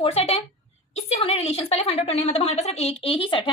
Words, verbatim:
four set है, इससे हमने रिलेशंस पहले फाइंड आउट करने हैं, मतलब हमारे पास सिर्फ एक ए ही सेट है